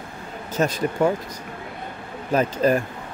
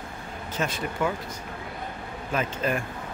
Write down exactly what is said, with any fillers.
casually parked, like a